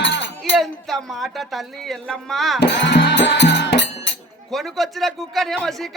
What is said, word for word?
ఎంత మాట తల్లి ఎల్లమ్మ కొనుకొచ్చిన కుక్కనేమో